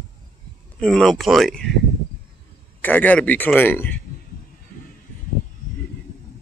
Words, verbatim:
There's no point. I gotta be clean.